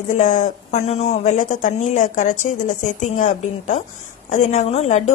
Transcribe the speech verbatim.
இதில் பண்ணணும். வெள்ளத்தை தண்ணியில் கரைச்சி இதில் சேர்த்திங்க அப்படின்ட்டா அது என்ன ஆகணும், லட்டு